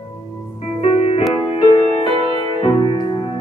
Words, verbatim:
(no speech)